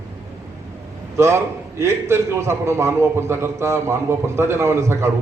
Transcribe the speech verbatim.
तर एक तरी दिवस आपण महानुभाव पंथाकरता महानुभाव पंथाच्या नावाने असा काढू